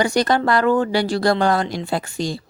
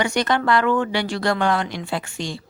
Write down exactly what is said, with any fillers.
bersihkan paru dan juga melawan infeksi.